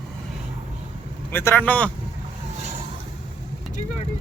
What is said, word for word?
मित्रांनो